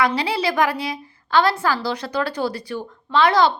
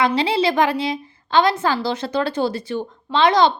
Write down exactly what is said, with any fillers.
അങ്ങനെയല്ലേ പറഞ്ഞ്? അവൻ സന്തോഷത്തോടെ ചോദിച്ചു. മാളു